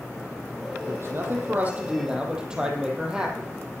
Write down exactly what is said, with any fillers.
There's nothing for us to do now but to try to make her happy.